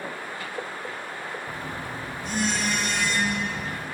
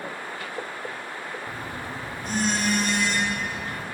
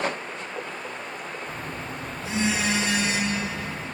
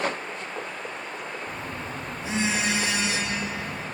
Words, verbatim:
(no speech)